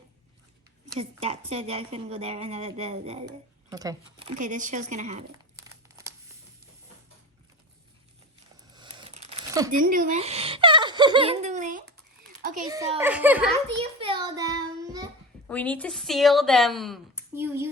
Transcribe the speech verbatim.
Because that said that I couldn't go there and that, that, that, that. Okay. Okay, this show's gonna have it. Didn't do it. Didn't do it. Okay, so after you fill them, we need to seal them. You you.